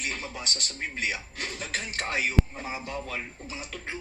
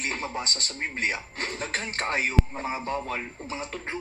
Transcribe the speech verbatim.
mabasa sa Biblia, daghan kaayo nga mga bawal ug mga tudlo